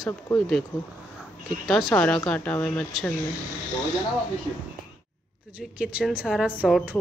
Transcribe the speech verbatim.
सबको ही देखो कितना सारा काटा हुआ है मच्छर ने। तो जी किचन सारा सॉर्ट हो